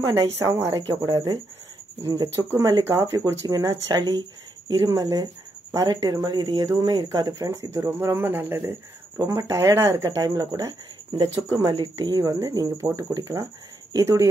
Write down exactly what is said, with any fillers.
ரொம்ப நைஸாகவும் அரைக்கக்கூடாது. இந்த சுக்கு மல்லி காஃபி குடிச்சிங்கன்னா சளி, இருமல், வறட்டு இருமல் இது எதுவுமே இருக்காது ஃப்ரெண்ட்ஸ். இது ரொம்ப ரொம்ப நல்லது. ரொம்ப டயர்டாக இருக்க டைமில் கூட இந்த சுக்கு மல்லி டீ வந்து நீங்கள் போட்டு குடிக்கலாம். இதோடைய